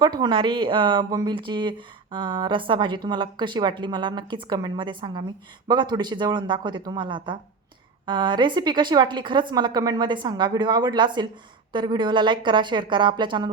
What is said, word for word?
झटपट होणारी बोंबीलची रस्सा भाजी तुम्हाला कशी वाटली मला नक्कीच कमेंटमध्ये सांगा. मी बघा थोडीशी जवळून दाखवते तुम्हाला आता. रेसिपी कशी वाटली खरंच मला कमेंटमध्ये सांगा. व्हिडिओ आवडला असेल तर व्हिडिओला लाईक करा, शेअर करा. आपल्या चॅनल